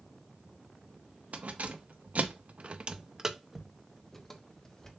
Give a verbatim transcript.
(no speech)